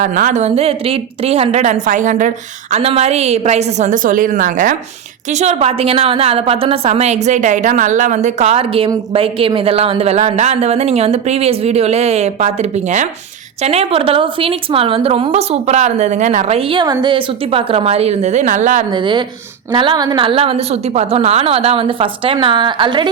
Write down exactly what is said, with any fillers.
அது வந்து three three hundred and five hundred அந்த மாதிரி ப்ரைஸஸ் வந்து சொல்லியிருந்தாங்க. கிஷோர் பார்த்தீங்கன்னா வந்து அதை பார்த்தோன்னா செம்ம எக்ஸைட் ஆகிட்டா. நல்லா வந்து கார் கேம், பைக் கேம் இதெல்லாம் வந்து விளாண்டா. அந்த வந்து நீங்கள் வந்து ப்ரீவியஸ் வீடியோவிலே பார்த்துருப்பீங்க. சென்னையை பொறுத்தளவு ஃபீனிக்ஸ் மால் வந்து ரொம்ப சூப்பராக இருந்ததுங்க. நிறைய வந்து சுற்றி பார்க்குற மாதிரி இருந்தது, நல்லா இருந்தது. நல்லா வந்து நல்லா வந்து சுற்றி பார்த்தோம். நானும் அதான் வந்து ஃபஸ்ட் டைம் நான் ஆல்ரெடி